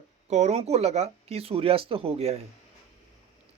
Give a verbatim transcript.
कौरों को लगा कि सूर्यास्त हो गया है।